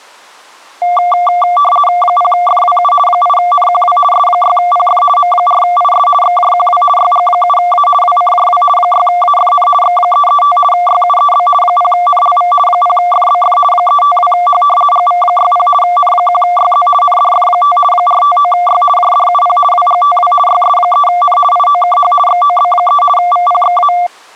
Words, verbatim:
(no speech)